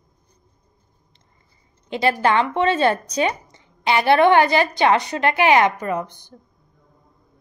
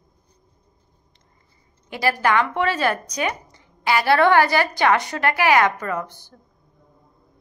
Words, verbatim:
এটার দাম পড়ে যাচ্ছে এগারো হাজার চারশো টাকা অ্যাপ্রক্স।